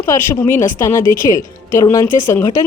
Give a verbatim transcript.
पार्श्वभूमी नसताना देखील तरुणांचे संघटन